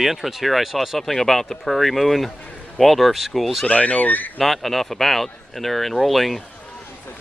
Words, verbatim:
The entrance here, I saw something about the Prairie Moon Waldorf schools that I know not enough about, and they're enrolling